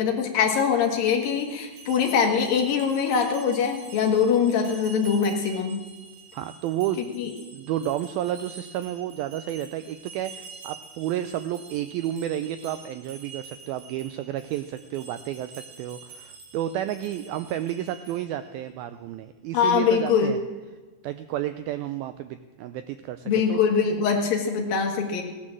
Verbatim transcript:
मतलब कुछ ऐसा होना चाहिए कि पूरी फैमिली एक ही रूम में या तो हो जाए या दो रूम, ज़्यादा से ज़्यादा दो मैक्सिमम। हाँ तो वो जो डॉर्म्स वाला जो सिस्टम है वो ज़्यादा सही रहता है। एक तो क्या है, आप पूरे सब लोग एक ही रूम में रहेंगे तो आप एंजॉय भी कर सकते हो, आप गेम्स वगैरह खेल सकते हो, बातें कर सकते हो। तो होता है ना कि हम फैमिली के साथ क्यों ही जाते हैं बाहर घूमने, इसीलिए तो जाते हैं ताकि क्वालिटी टाइम हम वहाँ पे व्यतीत कर सकें। बिल्कुल बिल्कुल अच्छे से बता सके।